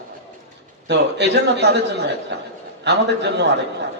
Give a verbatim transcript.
তো এই জন্য তাদের জন্য একটা, আমাদের জন্য আরেকটা।